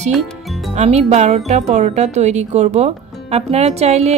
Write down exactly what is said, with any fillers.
আমি বারোটা পরোটা তৈরি করব। আপনারা চাইলে